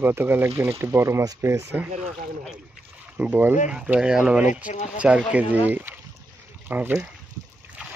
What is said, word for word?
গতকাল একজন একটি বড় মাছ পেয়েছে, বল প্রায় আনুমানিক চার কেজি হবে।